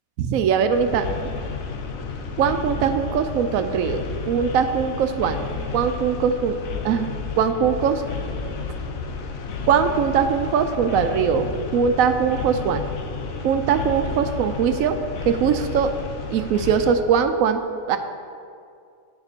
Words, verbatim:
Sí, a ver, unita. Juan junta juncos junto al río. Junta juncos Juan. Juan juncos jun... ah, Juan juncos. Juan junta juncos junto al río. Junta juncos Juan. Junta juncos con juicio. Que justo y juiciosos Juan. Juan. Ah.